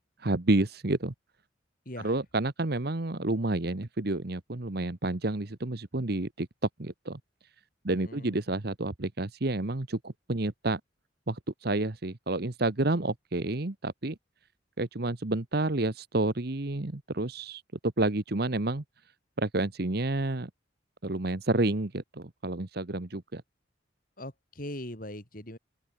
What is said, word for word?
habis gitu. Iya. Teru karena kan memang lumayan ya videonya pun lumayan panjang di situ meskipun di TikTok gitu. Dan itu Mhm. jadi salah satu aplikasi yang emang cukup menyita waktu saya sih. Kalau Instagram oke, tapi kayak cuman sebentar lihat story terus tutup lagi. Cuman emang frekuensinya, eee, lumayan sering gitu kalau Instagram juga. Oke, baik. Jadi